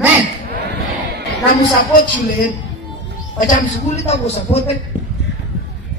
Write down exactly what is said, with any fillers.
Amen. Na mo support children. Macam school ito mo support.